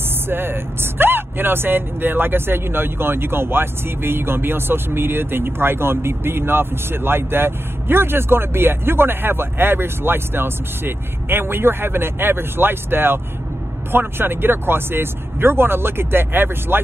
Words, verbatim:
sex. You know what I'm saying? And then, like I said, you know, you're gonna you're gonna watch T V, you're gonna be on social media, then you're probably gonna be beating off and shit like that. You're just gonna be a, you're gonna have an average lifestyle and some shit. And when you're having an average lifestyle, point I'm trying to get across is you're gonna look at that average lifestyle